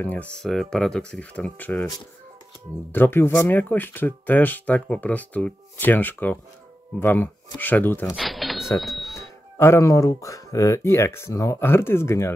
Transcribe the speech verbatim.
z Paradox Riftem, czy dropił wam jakoś, czy też tak po prostu ciężko wam szedł ten set? Aran Moruk i X. No, art jest genialny.